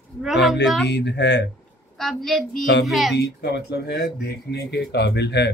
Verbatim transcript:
काबिल दीद है। काबिल दीद है। काबिल दीद का मतलब है देखने के काबिल है।